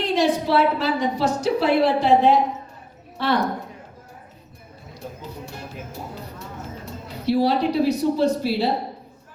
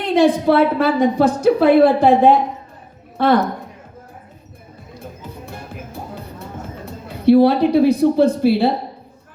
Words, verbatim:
Spot ma'am ನಾನು first five ಅಂತ ಇದೆ. ಹಾಂ, you wanted to B super speed.